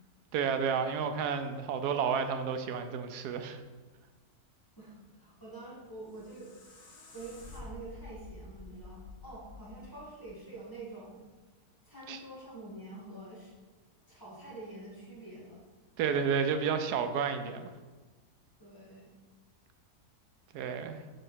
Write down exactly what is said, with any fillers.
对啊，对啊，因为我看好多老外他们都喜欢这么吃。我当时我我就我就怕那个太咸了，你知道？哦，好像超市里是有那种餐桌上的盐和是炒菜的盐的区别的。对对对，就比较小罐一点嘛。对，对，